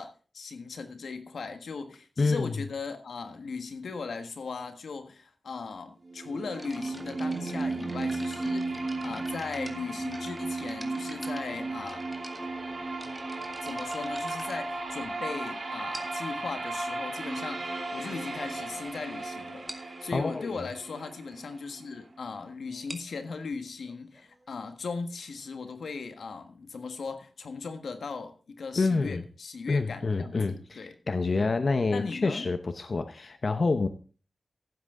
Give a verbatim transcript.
行程的这一块。就其实我觉嗯。得啊、呃旅行对我来说啊，就啊、呃除了旅行的当下以外，其实啊、呃在旅行之前，就是在啊、怎么说呢？就是在准备啊、计划的时候，基本上我就已经开始心在旅行了。所以我对我来哦。说，它基本上就是啊、旅行前和旅行啊、中，其实我都会啊、怎么说，从中得到一个喜悦嗯喜悦嗯感这样子。嗯嗯，对，感觉那也确那你呢？实不错。然后